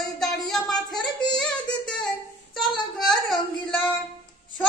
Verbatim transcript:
দাঁড়িয়ে মাছের বিয়ে দিতে চলো গো রঙ্গিলা।